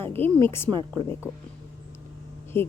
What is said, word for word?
ಹಾಗೆ ಮಿಕ್ಸ್ ಮಾಡ್ಕೊಳ್ಬೇಕು. ಹೀಗೆ